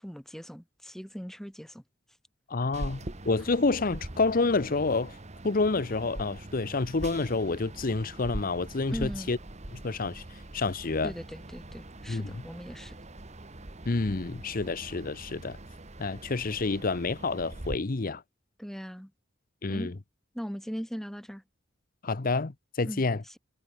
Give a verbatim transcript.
父母接送，骑个自行车接送。啊，我最后上初高中的时候，初中的时候，啊，对，上初中的时候我就自行车了嘛，我自行车嗯，骑自行车上学上学。对对对对对，是的，嗯我们也是。嗯，是的，是的，是的，哎，确实是一段美好的回忆呀。对呀，嗯，嗯，那我们今天先聊到这儿。好的，再嗯，见。行。